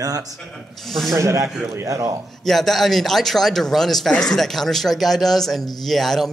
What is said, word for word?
not portray that accurately at all. Yeah, that, I mean, I tried to run as fast as that Counter-Strike guy does, and yeah, I don't